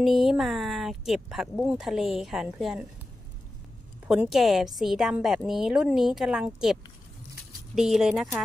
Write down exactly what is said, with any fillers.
นี้มาเก็บผักบุ้งทะเลค่ะเพื่อนผลแก่สีดำแบบนี้รุ่นนี้กำลังเก็บดีเลยนะคะ